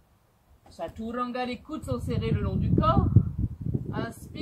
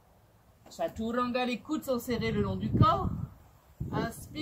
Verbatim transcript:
Chaturanga, les coudes sont serrés le long du corps. Inspire.